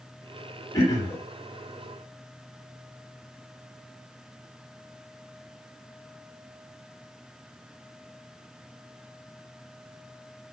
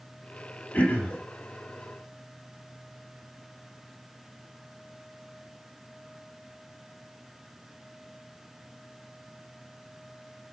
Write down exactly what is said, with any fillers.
(no speech)